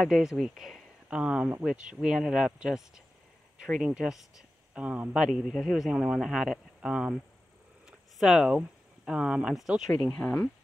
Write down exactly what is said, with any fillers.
five days a week, um, which we ended up just treating just um, Buddy because he was the only one that had it. Um, so um, I'm still treating him.